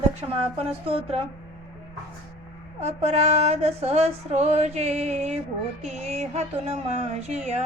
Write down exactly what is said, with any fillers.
क्षमापन स्तोत्र. अपराध सहस्रोजे होती हातून माझिया,